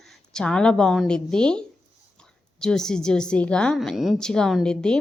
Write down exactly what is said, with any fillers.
చాలా బాగుండిద్ది. జ్యూసీ జ్యూసీగా మంచిగా ఉండిద్ది.